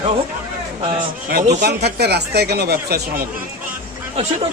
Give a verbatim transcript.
দোকান থাকতে রাস্তায় কেন ব্যবসার সামগ্রী সেটা